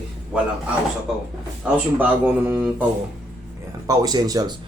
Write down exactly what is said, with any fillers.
Walang A U S sa P A W. A U S yung bago ano ng P A W. Ayan, P A W Essentials.